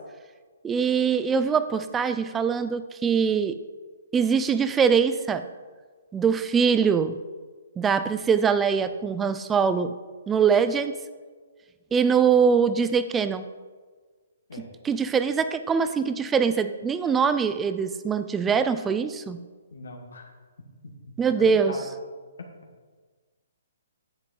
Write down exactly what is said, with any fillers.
E eu vi uma postagem falando que existe diferença do filho da princesa Leia com Han Solo no Legends e no Disney Canon. Que, que diferença? Que, como assim, que diferença? Nem o nome eles mantiveram, foi isso? Não. Meu Deus.